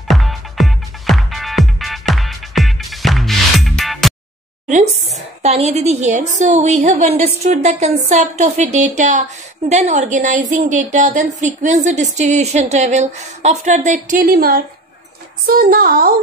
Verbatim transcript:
Friends, Tania Didi here. So we have understood the concept of a data, then organizing data, then frequency distribution table, after that telemark. So now